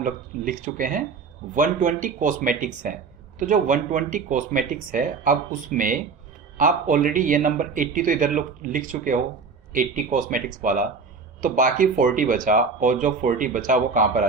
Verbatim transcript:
लिख चुके हैं वन ट्वेंटी कॉस्मेटिक्स है। तो जो वन ट्वेंटी कॉस्मेटिक्स है, अब उसमें आप ऑलरेडी ये नंबर अस्सी तो इधर लिख चुके हो, अस्सी कॉस्मेटिक्स वाला, तो बाकी चालीस बचा, और जो चालीस बचा वो कहाँ पर आ